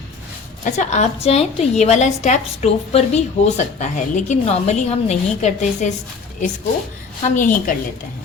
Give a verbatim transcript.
अच्छा, आप चाहें तो ये वाला स्टेप स्टोव पर भी हो सकता है, लेकिन नॉर्मली हम नहीं करते इसे, इसको हम यहीं कर लेते हैं।